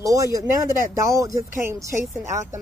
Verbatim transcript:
loyal. Now that that dog just came chasing after